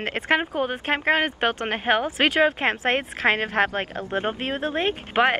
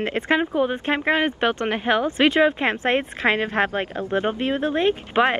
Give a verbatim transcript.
It's kind of cool. This campground is built on a hill, so each row of campsites kind of have like a little view of the lake, but